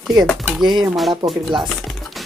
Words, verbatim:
ठीक है, ये है हमारा पॉकेट ग्लास।